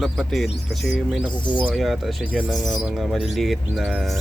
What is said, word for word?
Lapatid kasi may nakukuha yata siya dyan ng uh, mga maliliit na